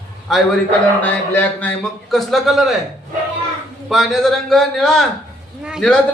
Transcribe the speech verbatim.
Ivory colour नाही, black नाही, मग कसला कलर आहे? पाण्याचा रंग निळा. निळा